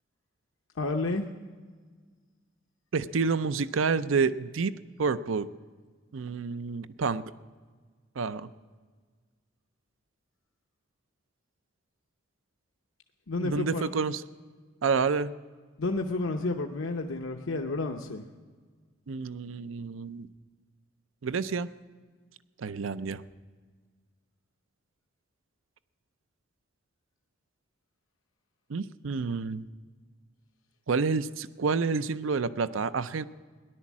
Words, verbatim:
Ale, Estilo musical de Deep Purple. Mm, punk. Ah, ¿dónde fue, ¿dónde fue por- conocido? ¿dónde fue conocida por primera vez la tecnología del bronce? Grecia, Tailandia. Mm, ¿Cuál es el, cuál es el símbolo de la plata? A G.